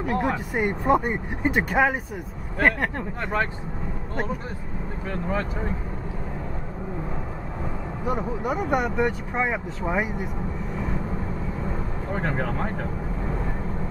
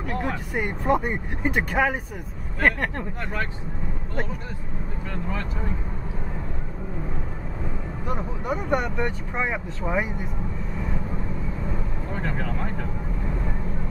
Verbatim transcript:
It'd be good to see flying into Callices. Yeah, no brakes. Oh, look at this. I think we're on the right turn. A lot of, lot of uh, birds of prey up this way. This... Oh, we're going to get on, mate.